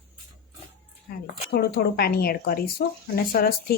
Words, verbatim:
થોડું થોડું પાણી એડ કરીશું અને સરસથી